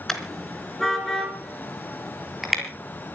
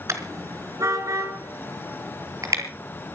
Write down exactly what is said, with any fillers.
(no speech)